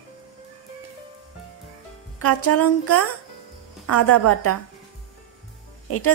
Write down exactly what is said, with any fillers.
কাঁচা লঙ্কা, আদা বাটা। এটা